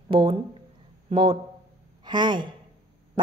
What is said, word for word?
bốn, một, hai,